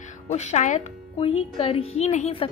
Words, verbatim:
वो शायद कोई कर ही नहीं सकता।